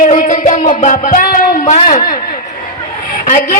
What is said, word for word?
ହେଉଛନ୍ତି ଆମ ବାପା ଆଉ ମା। ଆଜ୍ଞା